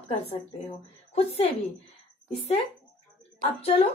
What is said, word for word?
कर सकते हो खुद से भी। इससे अब चलो